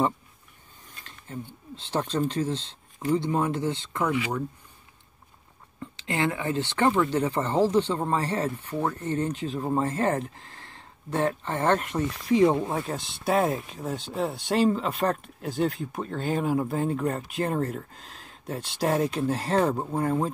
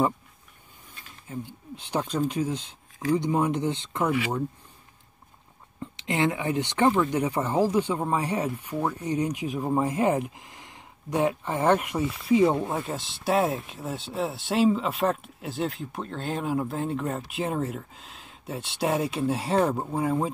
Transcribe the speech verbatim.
up and stuck them to this, glued them onto this cardboard. And I discovered that if I hold this over my head, four to eight inches over my head, that I actually feel like a static, the uh, same effect as if you put your hand on a Van de Graaff generator, that static in the hair. But when I went